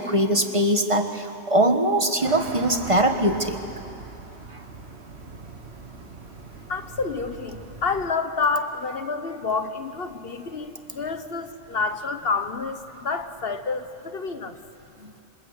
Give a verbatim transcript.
create a space that almost, you know, feels therapeutic. Absolutely. I love that whenever we walk into a bakery, there's this natural calmness that settles between us.